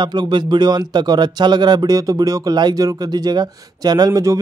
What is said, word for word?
आप लोग बस वीडियो अंत तक, और अच्छा लग रहा है वीडियो तो वीडियो को लाइक जरूर कर दीजिएगा। चैनल में जो भी